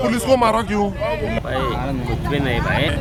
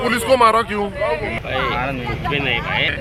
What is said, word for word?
Police को मारा क्यों भाई? कुछ भी नहीं भाई।